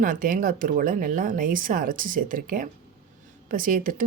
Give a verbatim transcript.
நான் தேங்காய் துருவலை நல்லா நைஸாக அரைச்சி சேர்த்துருக்கேன். இப்போ சேர்த்துட்டு